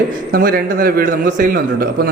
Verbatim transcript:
നമുക്ക് രണ്ട് നില വീട് നമുക്ക് സെയിലിന് വന്നിട്ടുണ്ട്. അപ്പോൾ